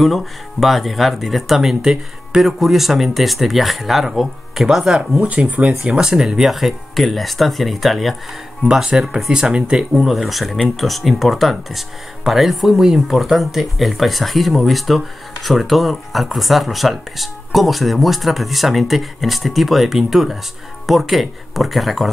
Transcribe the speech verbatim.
uno va a llegar directamente, pero curiosamente este viaje largo, que va a dar mucha influencia más en el viaje que en la estancia en Italia, va a ser precisamente uno de los elementos importantes. Para él fue muy importante el paisajismo visto, sobre todo al cruzar los Alpes, como se demuestra precisamente en este tipo de pinturas. ¿Por qué? Porque recordad